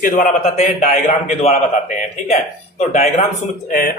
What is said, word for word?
के द्वारा बताते हैं, डायग्राम के द्वारा बताते हैं। ठीक है, तो डायग्राम